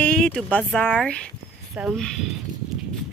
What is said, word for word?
To bazaar. So